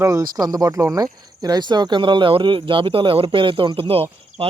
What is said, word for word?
లిస్టులు అందుబాటులో ఉన్నాయి. ఈ రైతు సేవా కేంద్రాల్లో ఎవరి జాబితాలో ఎవరి పేరు అయితే ఉంటుందో